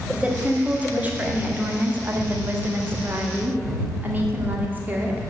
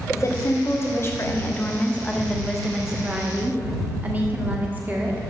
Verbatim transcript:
Is it sinful to wish for any adornment other than wisdom and sobriety, a meek and loving spirit?